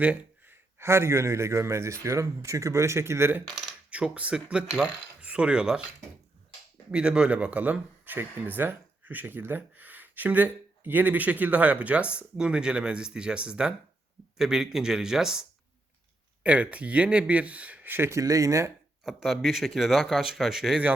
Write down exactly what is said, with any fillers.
ve her yönüyle görmenizi istiyorum. Çünkü böyle şekilleri çok sıklıkla soruyorlar. Bir de böyle bakalım şeklimize. Şu şekilde. Şimdi yeni bir şekil daha yapacağız. Bunu incelemenizi isteyeceğiz sizden. Ve birlikte inceleyeceğiz. Evet, yeni bir şekilde yine, hatta bir şekilde daha karşı karşıyayız.